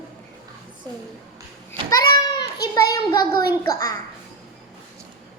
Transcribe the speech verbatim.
So, parang iba yung gagawin ko ah.